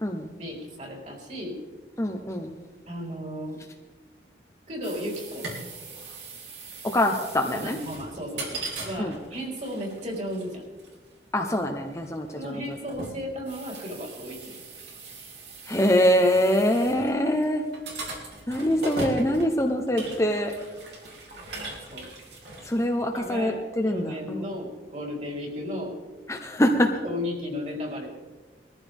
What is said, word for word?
うん、明記されたし、うんうん、あの工藤由紀子お母さんだよね。そうそうそう、うん、変装めっちゃ上手じゃん。あ、そうだね、変装めっちゃ上手。変装を教えたのは黒羽光一。へえ、何それ、何その設定。それを明かされてるんだ。のゴールデンウィークの攻撃のネタバレ。